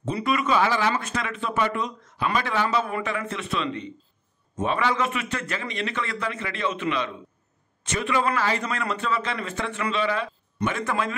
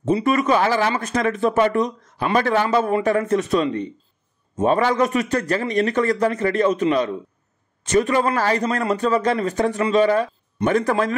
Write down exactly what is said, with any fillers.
గుంటూరుకు ఆళ్ల రామకృష్ణారెడ్డితో పాటు అంబటి రాంబాబు ఉంటారని తెలుస్తోంది. ఓవరాల్గా చూస్తే జగన్ ఎన్నికల యుద్ధానికి రెడీ అవుతున్నారు. చేతిలో ఉన్న ఆయుధమైన మంత్రివర్గాన్ని విస్తరించడం ద్వారా మరింత మందిని